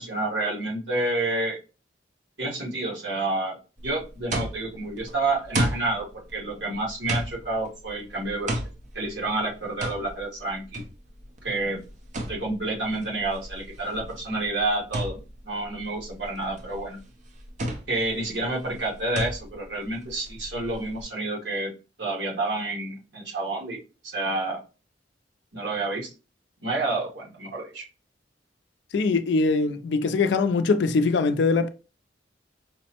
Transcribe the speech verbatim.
realmente tiene sentido. O sea, yo de nuevo te digo, como yo estaba enajenado porque lo que más me ha chocado fue el cambio de voz que le hicieron al actor de doblaje de Frankie, que estoy completamente negado. O sea, le quitaron la personalidad, todo. No, no me gusta para nada, pero bueno. Que ni siquiera me percaté de eso, pero realmente sí son los mismos sonidos que todavía estaban en, en Shabondi. O sea, no lo había visto. No me había dado cuenta, mejor dicho. Sí, y eh, vi que se quejaron mucho específicamente de la